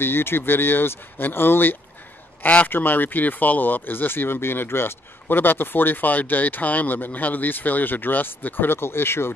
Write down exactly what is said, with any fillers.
the YouTube videos, and only after my repeated follow-up is this even being addressed. What about the forty-five day time limit, and how do these failures address the critical issue of